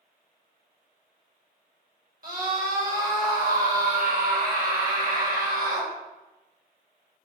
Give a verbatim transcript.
(no speech)